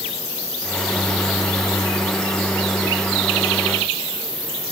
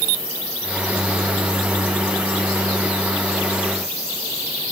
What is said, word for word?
(no speech)